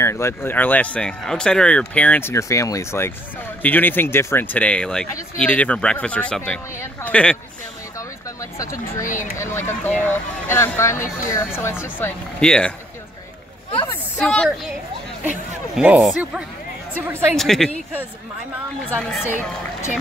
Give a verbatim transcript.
Our last thing. How excited are your parents and your families? Like, did you do anything different today? Like, eat like a different breakfast or something? And family. It's always been like such a dream and like a goal, yeah. and I'm finally here. So it's just like, yeah, it feels great. It's super. Whoa. It's super, super exciting to me because my mom was on the state championship.